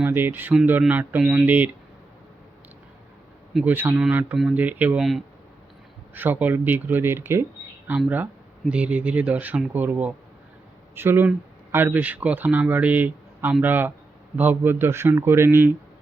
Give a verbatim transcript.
আমাদের সুন্দর নাট্য মন্দির, গোছানো নাট্য মন্দির এবং সকল বিগ্রহদেরকে আমরা ধীরে ধীরে দর্শন করব। চলুন আর বেশি কথা না বাড়িয়ে আমরা ভগবত দর্শন করে নিই।